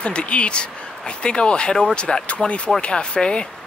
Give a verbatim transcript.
To eat, I think I will head over to that twenty-four cafe